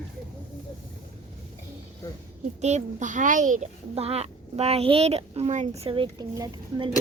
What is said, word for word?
इथे बाहेर बा बाहेर माणसं वेटिंगला